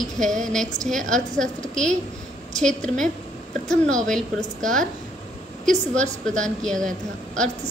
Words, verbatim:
ठीक है, नेक्स्ट है अर्थशास्त्र के क्षेत्र में प्रथम नोबेल पुरस्कार किस वर्ष प्रदान किया गया था। अर्थ